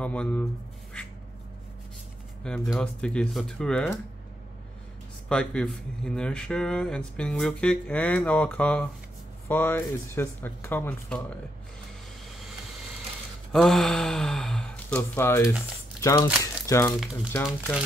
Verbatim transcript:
common and the sticky. So two rare, spike with inertia and spinning wheel kick, and our car foil is just a common foil. Ah, so far is junk, junk, and junk, junk.